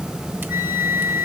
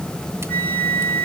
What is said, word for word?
(no speech)